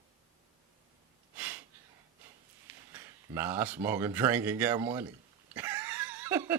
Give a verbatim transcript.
Nah, I smoke and drink and got money.